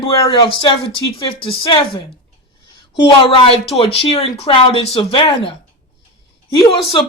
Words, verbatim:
February of seventeen fifty-seven, who arrived to a cheering crowd in Savannah. He was